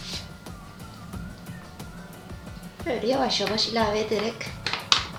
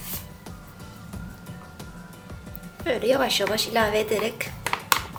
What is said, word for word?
Böyle yavaş yavaş ilave ederek